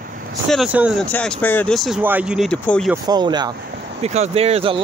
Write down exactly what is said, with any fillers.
Citizens and taxpayers, this is why you need to pull your phone out, because there is a